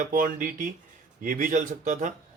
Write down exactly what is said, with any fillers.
Upon D T, ये भी चल सकता था।